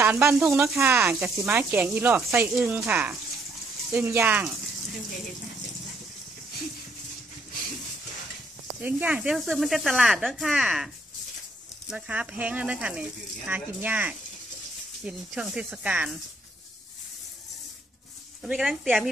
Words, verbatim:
ตาลบ้านทุ่งเนาะค่ะกะสิมาแกงอีหลอกใส่อึ่งค่ะอึ่งย่างอึ่งย่างที่เขาซื้อมันจะตลาดเด้อค่ะราคาแพงนะค่ะเนี่ยหากินยากกินช่วงเทศกาลวันนี้กำลังเตรียม